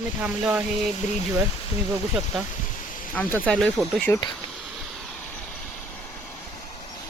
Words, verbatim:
मी थांबलो आहे ब्रिजवर, तुम्ही बघू शकता आमचा चालू आहे फोटोशूट.